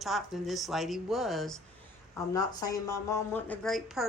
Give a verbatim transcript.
type than this lady was. I'm not saying my mom wasn't a great person.